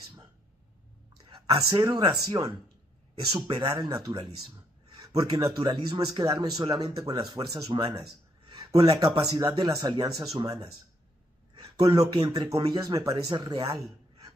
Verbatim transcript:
Hacer oración es superar el naturalismo, porque naturalismo es quedarme solamente con las fuerzas humanas, con la capacidad de las alianzas humanas, con lo que entre comillas me parece real,